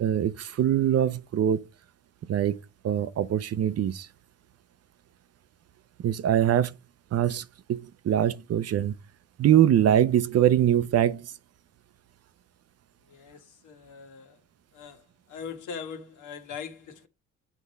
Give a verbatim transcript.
uh, it's full of growth like uh, opportunities. Yes, I have asked it last question. Do you like discovering new facts? Yes, uh, uh, I would say I would. I like this